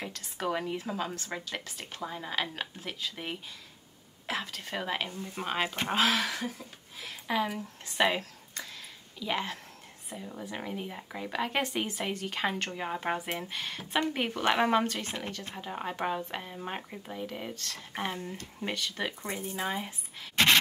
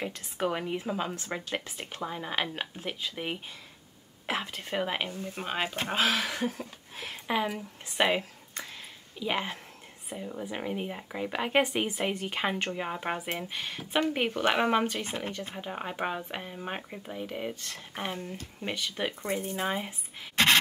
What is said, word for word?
go to school and use my mum's red lipstick liner and literally have to fill that in with my eyebrow. um, so yeah, so it wasn't really that great, but I guess these days you can draw your eyebrows in. Some people, like my mum's recently just had her eyebrows um, microbladed, um, which should look really nice.